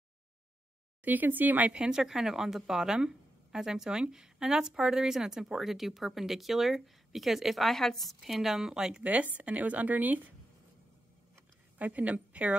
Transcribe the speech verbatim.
So you can see my pins are kind of on the bottom as I'm sewing, and that's part of the reason it's important to do perpendicular, because if I had pinned them like this and it was underneath, if I pinned them parallel,